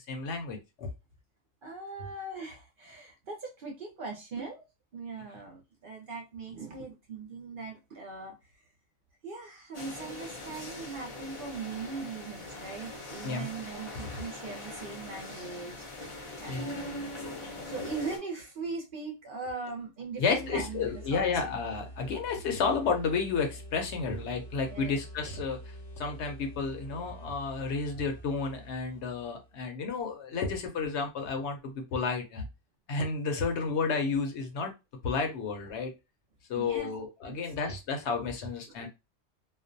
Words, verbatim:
Same language. Uh, that's a tricky question. Yeah, uh, that makes me thinking that uh, yeah, misunderstanding happen for many reasons, right? Yeah. Even when people share the same language, and so even if we speak um, in Yes, different it's uh, languages yeah, yeah. also. Uh, again, it's, it's all about the way you expressing it. Like like we Yes. discuss. Uh, sometimes people, you know, uh, raise their tone and uh, and you know, let's just say for example, I want to be polite, uh, and the certain word I use is not the polite word, right? Yes. So again, that's that's how misunderstand.